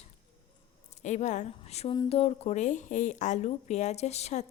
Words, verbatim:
এবার সুন্দর করে এই আলু পেঁয়াজের সাথে